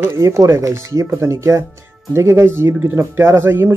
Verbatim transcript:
तो एक और है गाइस, ये पता नहीं क्या है, देखिए गाइस ये भी कितना प्यारा सा, ये